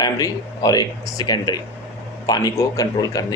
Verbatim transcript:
primary और एक secondary पानी को कंट्रोल करने